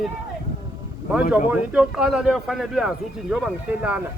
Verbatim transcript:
manje yabona into yokuqala leyo fanele uyazi ukuthi njengoba ngihlelana